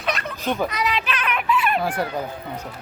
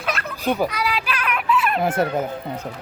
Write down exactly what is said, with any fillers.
super సరే పద సరే